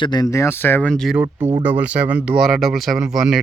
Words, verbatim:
'ਚ ਦਿੰਦੇ ਆ seven zero two seven seven ਦੁਬਾਰਾ ਡਬਲ ਸੈਵਨ ਵਨ ਏਟ